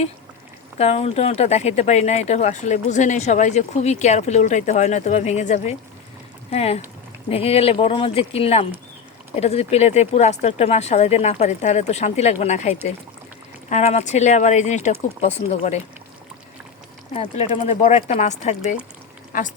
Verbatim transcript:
কারণ উল্টানোটা দেখাইতে পারি না, এটা আসলে বুঝে নেই সবাই যে খুবই কেয়ারফুলি উল্টাইতে হয়, নয়তো বা ভেঙে যাবে। হ্যাঁ, ভেঙে গেলে বড় মাছ যে কিনলাম এটা যদি প্লেটে পুরো আস্ত একটা মাছ সাজাইতে না পারি তাহলে তো শান্তি লাগবে না খাইতে। আর আমার ছেলে আবার এই জিনিসটা খুব পছন্দ করে। হ্যাঁ, প্লেটের মধ্যে বড় একটা মাছ থাকবে, আস্ত